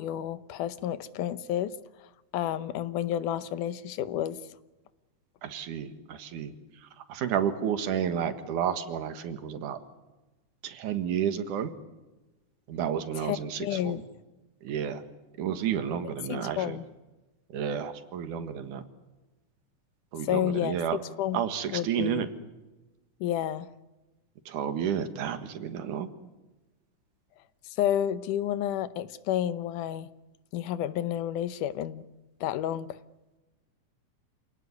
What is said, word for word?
your personal experiences um, and when your last relationship was. I see, I see. I think I recall saying like the last one I think was about ten years ago. And that was when I was in sixth form. Yeah, it was even longer than that, I think. Yeah, it's probably longer than that. Probably so longer yeah, than, yeah sixth form. I was sixteen, innit? Yeah. twelve years, damn, it's been that long. So, do you want to explain why you haven't been in a relationship in that long?